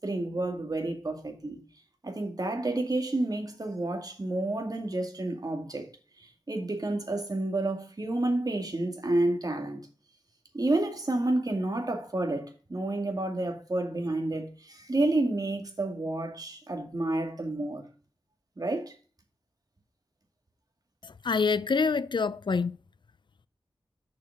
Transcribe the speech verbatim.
spring worked very perfectly. I think that dedication makes the watch more than just an object. It becomes a symbol of human patience and talent. Even if someone cannot afford it, knowing about the effort behind it really makes the watch admired the more, right? I agree with your point.